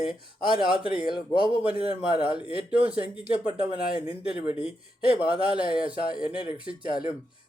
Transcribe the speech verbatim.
ആ രാത്രിയിൽ ഗോപവനിതന്മാരാൽ ഏറ്റവും ശങ്കിക്കപ്പെട്ടവനായ നിൻ തിരുവടി ഹേ വാതാലയേശ എന്നെ രക്ഷിച്ചാലും